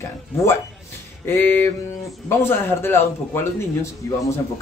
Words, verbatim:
Bueno, eh, vamos a dejar de lado un poco a los niños y vamos a enfocar